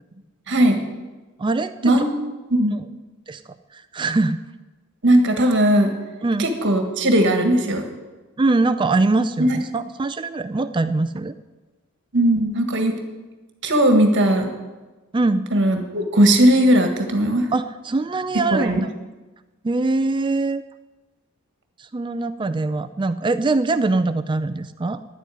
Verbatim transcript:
はい。あれってどま、うん。うのですか？なんか多分、うん。結構種類があるんですよ。うん、なんかありますよね。さん、さん種類ぐらいもっとあります？うん、なんかい、今日見た、うん。多分ご種類ぐらいあったと思います。あ、そんなに結構あります。あるんだ。へえ。その中では、なんか、え、全部、全部飲んだことあるんですか？